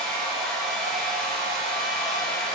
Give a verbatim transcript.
(no speech)